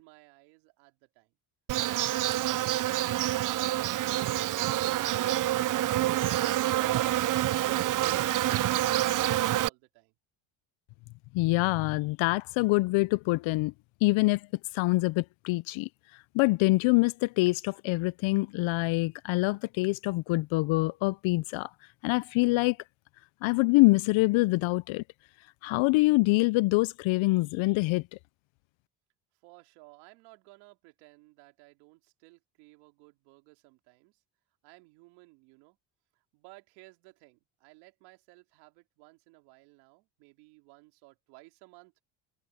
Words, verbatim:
my eyes at the time. All the time. Yeah, that's a good way to put in, even if it sounds a bit preachy. But didn't you miss the taste of everything? Like, I love the taste of good burger or pizza, and I feel like I would be miserable without it. How do you deal with those cravings when they hit? For sure. I'm not gonna pretend that I don't still crave a good burger sometimes. I'm human, you know. But here's the thing, I let myself have it once in a while now, maybe once or twice a month.